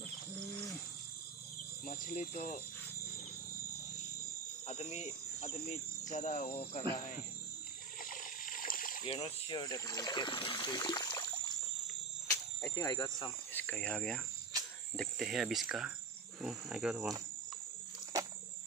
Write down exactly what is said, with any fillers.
मछली तो आदमी आदमी ज़्यादा वो कर रहा है. You're not sure that we'll get into. I think I got some. इसका आ गया. देखते हैं अब इसका. I got one.